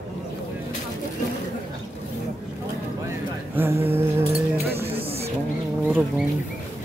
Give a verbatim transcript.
Sorbonne.